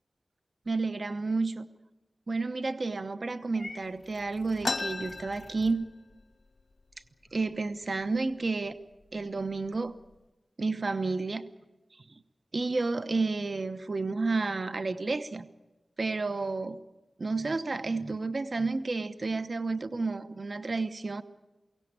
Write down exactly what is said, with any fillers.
Me alegra mucho. Bueno, mira, te llamo para comentarte algo de que yo estaba aquí eh, pensando en que el domingo mi familia y yo eh, fuimos a, a la iglesia, pero no sé, o sea, estuve pensando en que esto ya se ha vuelto como una tradición